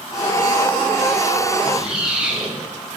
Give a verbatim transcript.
(no speech)